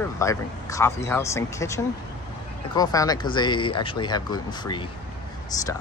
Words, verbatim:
A vibrant coffee house and kitchen. Nicole found it because they actually have gluten-free stuff.